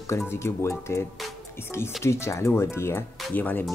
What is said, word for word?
currency क्यों बोलते हैं, इसकी हिस्ट्री चालू होती है ये वाले